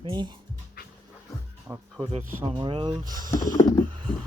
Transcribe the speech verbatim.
me. I'll put it somewhere else.